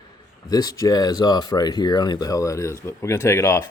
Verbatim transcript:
this jazz off right here. I don't know what the hell that is, but we're going to take it off.